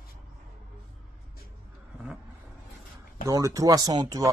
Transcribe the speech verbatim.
Voilà. Donc le trois cents, tu vois,